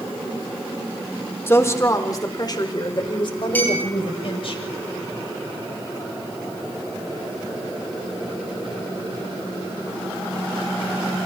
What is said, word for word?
So strong was the pressure here that he was unable to move an inch.